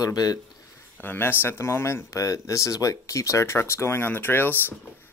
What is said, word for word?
A little bit of a mess at the moment, but this is what keeps our trucks going on the trails.